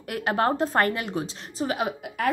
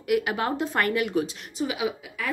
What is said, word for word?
about the final goods. So uh, as